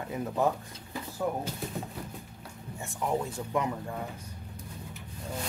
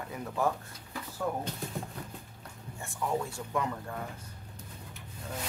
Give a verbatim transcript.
in the box, so that's always a bummer, guys. Uh,